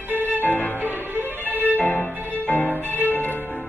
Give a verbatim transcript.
(no speech)